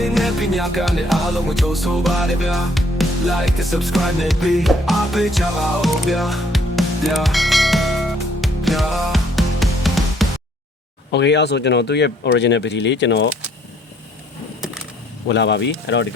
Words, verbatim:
နဲ့ပညာကနေအားလုံးကိုကြိုဆိုပါတယ်ဗျာ like and subscribe နဲ့ပြီးအားပေးကြပါဦးဗျာဗျာဗျာ Okay အဲ့ဆိုကျွန်တော်သူ့ရဲ့ original video လေးကျွန်တော်ဝင်လာပါပြီအဲ့တော့